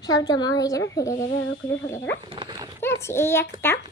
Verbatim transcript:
সব জমা হয়ে যাবে, ফেলে দেবে, আবার খুলে ফেলে দেবে। ঠিক আছে, এই একটা